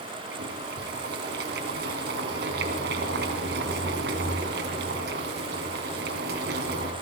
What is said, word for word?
(no speech)